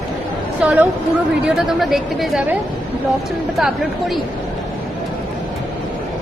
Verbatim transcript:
চলো পুরো ভিডিওটা তোমরা দেখতে পেয়ে যাবে। ব্লগ চ্যানেলটা তো আপলোড করি।